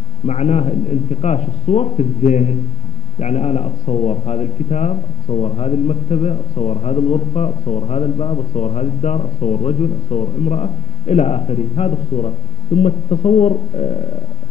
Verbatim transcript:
معناها انتقاش الصور في الذهن. يعني أنا أتصور هذا الكتاب، أتصور هذه المكتبة، أتصور هذه الغرفة، أتصور هذا الباب، أتصور هذه الدار، أتصور رجل، أتصور امرأة إلى آخره. هذه الصورة. ثم التصور